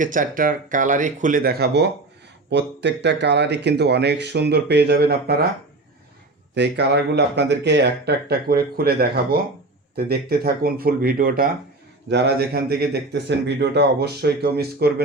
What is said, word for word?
চারটার কালারই খুলে দেখাবো। প্রত্যেকটা কালারই কিন্তু অনেক সুন্দর পেয়ে যাবেন আপনারা। তো এই কালারগুলো আপনাদেরকে একটা একটা করে খুলে দেখাবো, তো দেখতে থাকুন ফুল ভিডিওটা। যারা যেখান থেকে দেখতেছেন ভিডিওটা অবশ্যই কেউ মিস করবেন